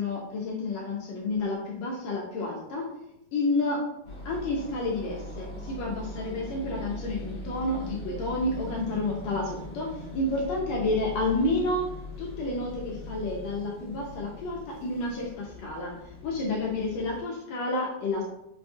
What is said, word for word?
sono presenti nella canzone, quindi dalla più bassa alla più alta, in, anche in scale diverse. Si può abbassare per esempio la canzone di un tono, di due toni o cantare un'ottava sotto. L'importante è avere almeno tutte le note che fa lei dalla più bassa alla più alta in una certa scala. Poi c'è da capire se la tua scala è la